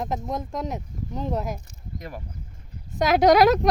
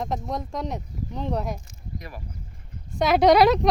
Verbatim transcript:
વખત બોલતો ને મૂંગો હે કે બાપા સાઢો રણક